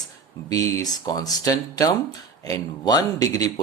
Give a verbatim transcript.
B is constant term and one degree